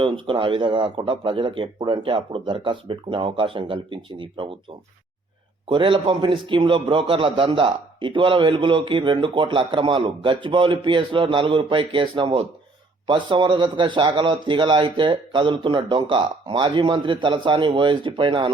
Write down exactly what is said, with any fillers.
ఉంచుకొని ఆ విధంగా కాకుండా ప్రజలకు ఎప్పుడంటే అప్పుడు దరఖాస్తు పెట్టుకునే అవకాశం కల్పించింది ఈ ప్రభుత్వం. కొర్రెల పంపిణీ స్కీమ్లో బ్రోకర్ల దందా, ఇటీవల వెలుగులోకి రెండు కోట్ల అక్రమాలు. గచ్చిబౌలి పిఎస్లో నలుగురిపై కేసు నమోదు. పశుసంవర్ధక శాఖలో తీగలాగితే కదులుతున్న డొంక. మాజీ మంత్రి తలసాని ఓఎస్డీ పైన